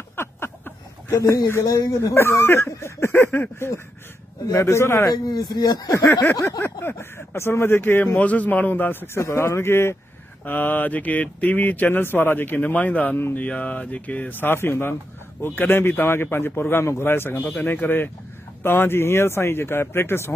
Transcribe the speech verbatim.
Kene gala iku nomor. मैं दिसो ना असल में जेके मौजूद माण्हू हूंदा शिक्षित हूंदा उनखे जेके टीवी चैनल्स वारा जेके नुमाइंदा आहिनि या जेके साफ़ी हूंदा आहिनि उहे कॾहिं बि तव्हांखे पंहिंजे प्रोग्राम में घुराए सघनि था त इन करे तव्हांजी हींअर सां ई जेका प्रैक्टिस